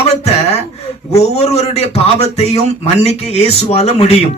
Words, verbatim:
பாவத்தை ஒவ்வொருவருடைய பாவத்தையும் மன்னிக்க இயேசுவால முடியும்.